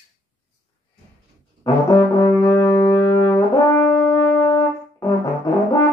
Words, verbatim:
(no speech)